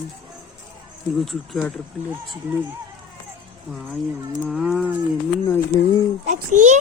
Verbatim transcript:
ఇగో చూడు క్యాటర్ పిల్లర్ చిన్నది. అమ్మా ఎన్నున్నాయిలే.